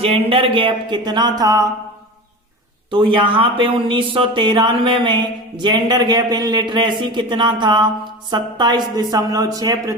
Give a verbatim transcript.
Gender gap कितना था? तो यहाँ पे उन्नीस सौ तिरानवे में जेंडर गैप इन लिटरेसी कितना था? सत्ताईस दशमलव छह